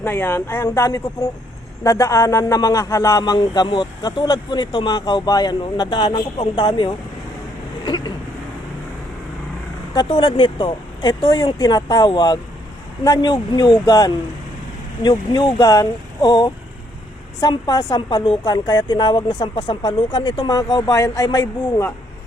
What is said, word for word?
na yan ay ang dami ko pong nadaanan na mga halamang gamot. Katulad po nito mga kaubayan, no? Nadaanan ko po ang dami. Oh. Katulad nito, ito yung tinatawag na nyug-nyugan. Nyug-nyugan o sampa-sampalukan. Kaya tinawag na sampa-sampalukan. Ito mga kaubayan ay may bunga.